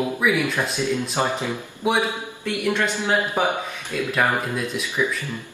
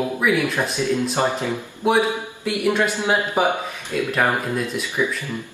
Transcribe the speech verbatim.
really interested in cycling would be interested in that, but it will be down in the description